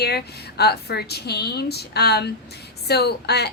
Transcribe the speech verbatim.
here uh, for change. Um, so uh,